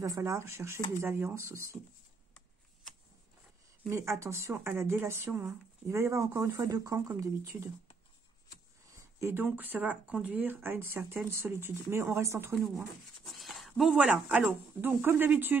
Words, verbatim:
Il va falloir chercher des alliances aussi. Mais attention à la délation. Hein. Il va y avoir encore une fois deux camps comme d'habitude. Et donc, ça va conduire à une certaine solitude. Mais on reste entre nous. Hein. Bon, voilà. Alors, donc, comme d'habitude,